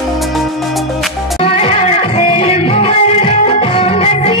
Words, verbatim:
(no speech)